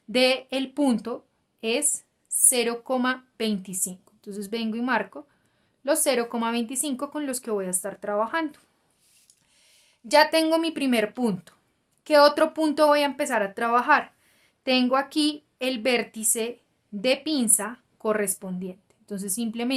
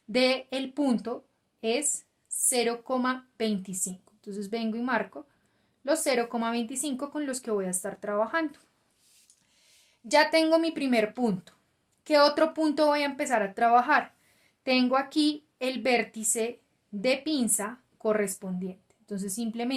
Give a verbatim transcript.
del punto es cero coma veinticinco. Entonces vengo y marco los cero coma veinticinco con los que voy a estar trabajando. Ya tengo mi primer punto. ¿Qué otro punto voy a empezar a trabajar? Tengo aquí el vértice de pinza correspondiente. Entonces simplemente